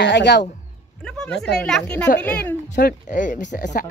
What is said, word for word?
Agaw. Ano po ba sila yung laki na bilin? So, uh, sa,